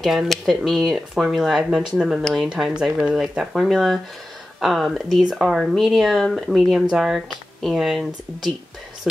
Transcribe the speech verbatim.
Again, the Fit Me formula, I've mentioned them a million times. I really like that formula. Um, these are medium, medium dark, and deep. So